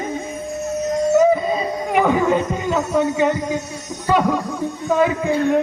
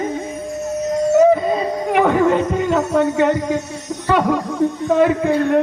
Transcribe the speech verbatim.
अपन करके बहुत प्यार कर ले।